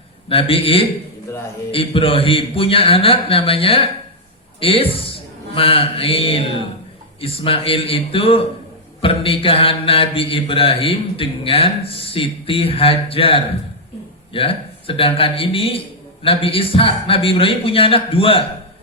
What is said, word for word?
Nabi Ibrahim. Ibrahim punya anak namanya Ismail. Ismail itu pernikahan Nabi Ibrahim dengan Siti Hajar. Ya, sedangkan ini Nabi Ishak. Nabi Ibrahim punya anak dua.